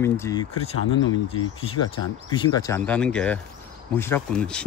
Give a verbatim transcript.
인지 그렇지 않은 놈인지 귀신같이 안, 귀신같이 안다는 게 모시라꾸는